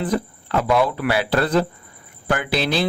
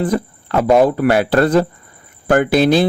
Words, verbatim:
about matters pertaining